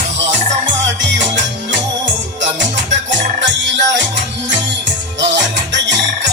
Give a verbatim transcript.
(no speech)